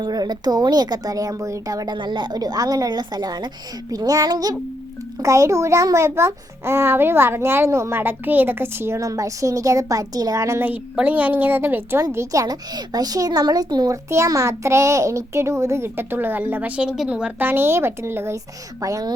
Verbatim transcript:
ഇവിടെ തോണിയൊക്കെ തുഴയാൻ പോയിട്ട് അവിടെ നല്ല ഒരു അങ്ങനെയുള്ള സ്ഥലമാണ്. പിന്നെ ആണെങ്കിൽ കൈഡ് ഊരാൻ പോയപ്പോൾ അവർ പറഞ്ഞായിരുന്നു മടക്ക് ഇതൊക്കെ ചെയ്യണം, പക്ഷേ എനിക്കത് പറ്റിയില്ല. കാരണം ഇപ്പോഴും ഞാനിങ്ങനെ തന്നെ വെച്ചുകൊണ്ടിരിക്കുകയാണ്. പക്ഷേ ഇത് നമ്മൾ നിവർത്തിയാൽ മാത്രമേ എനിക്കൊരു ഇത് കിട്ടത്തുള്ളൂ. അല്ല പക്ഷേ എനിക്ക് നിവർത്താനേ പറ്റുന്നില്ല ഗൈസ്. ഭയങ്കര